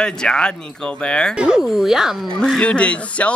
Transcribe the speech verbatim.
Good job, Nico Bear. Ooh, yum. You did so